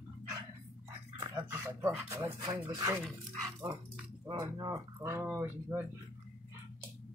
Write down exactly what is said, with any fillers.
I'm just like, bro, I like playing this game. Oh, oh no, oh, is he good?